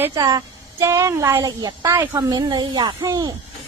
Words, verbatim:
จะแจ้งรายละเอียดใต้คอมเมนต์เลยอยากให้